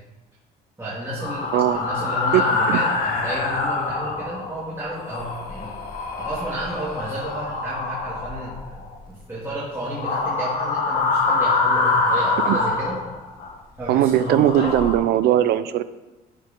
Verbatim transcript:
فالناس ال... اه. الناس اللي هم إيه؟ الرجال زي ما هم بيتعاملوا كده هو بيتعامل الاول يعني، غصبا عنه هو بمزاجه هو هيتعامل معاك علشان في اطار القوانين بتاعت الجامعه ان انت ما فيش حد يحصل له اي طريقه او حاجه زي كده. هم فبيحس ان هو بيهتموا جدا مضطر. بموضوع العنصرية.